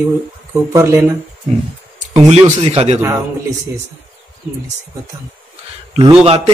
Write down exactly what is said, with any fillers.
के ऊपर लेना, उंगलियों से सिखा दिया तुमने? हाँ, उंगली से उंगली से बताना। लोग आते